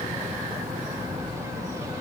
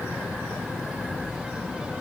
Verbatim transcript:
(no speech)